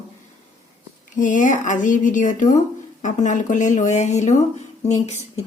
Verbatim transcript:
সেয়ে আজিৰ ভিডিঅ'টো আপোনালোকলৈ লৈ আহিলো নেক্সট